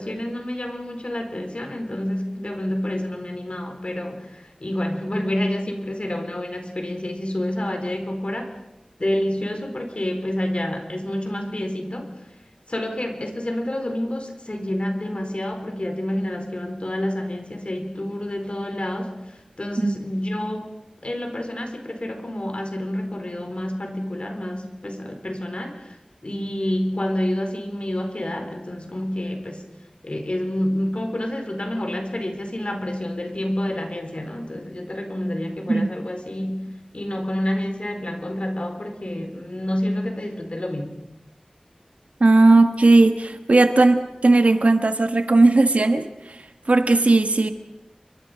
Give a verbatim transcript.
no me llaman mucho la atención, entonces de pronto por eso no me he animado, pero igual, volver allá siempre será una buena experiencia y si subes a Valle de Cocora, delicioso porque pues allá es mucho más friecito, solo que especialmente los domingos se llena demasiado porque ya te imaginarás que van todas las agencias y hay tour de todos lados, entonces yo en lo personal sí prefiero como hacer un recorrido más particular, más pues, personal y cuando he ido así me he ido a quedar, entonces como que pues eh, es como que uno se disfruta mejor la experiencia sin la presión del tiempo de la agencia, ¿no? Entonces yo te recomendaría que fueras algo así y no con una agencia de plan contratado porque no siento que te disfrutes lo mismo. Ah, ok. Voy a ton- tener en cuenta esas recomendaciones porque sí, sí,